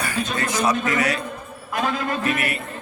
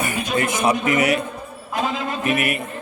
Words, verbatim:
এই সাত দিনে তিনি